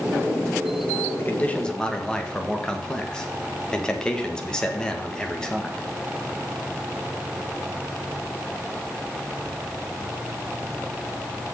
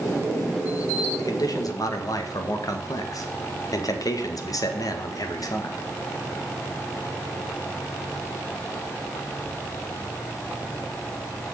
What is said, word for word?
The conditions of modern life are more complex, and temptations beset men on every side.